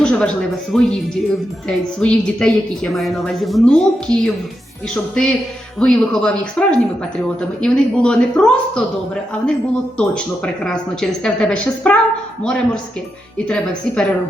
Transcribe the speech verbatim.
Дуже важливо своїх дітей, своїх дітей, яких я маю на увазі, внуків, і щоб ти виховав їх справжніми патріотами, і в них було не просто добре, а в них було точно прекрасно. Через те в тебе ще справ море морське, і треба всі переробити.